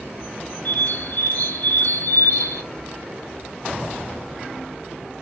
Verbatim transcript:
(no speech)